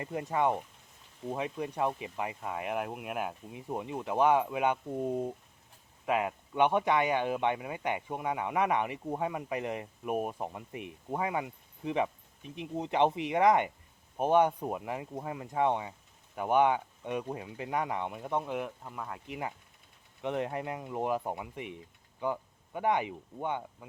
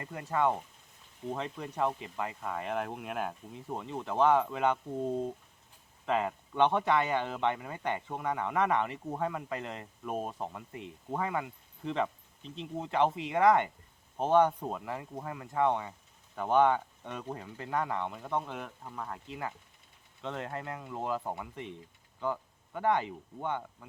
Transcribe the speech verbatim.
ให้เพื่อนเช่ากูให้เพื่อนเช่าเก็บใบขายอะไรพวกนี้แหละกูมีสวนอยู่แต่ว่าเวลากูแตกเราเข้าใจอ่ะเออใบมันไม่แตกช่วงหน้าหนาวหน้าหนาวนี่กูให้มันไปเลยโลสองพันสี่กูให้มันคือแบบจริงๆกูจะเอาฟรีก็ได้เพราะว่าสวนนั้นกูให้มันเช่าไงแต่ว่าเออกูเห็นมันเป็นหน้าหนาวมันก็ต้องเออทำมาหากินอ่ะก็เลยให้แม่งโลละสองพันสี่ก็ก็ได้อยู่ว่ามัน